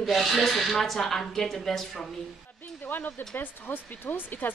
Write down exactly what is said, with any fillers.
their place of matter and get the best from me. Being the one of the best hospitals, it has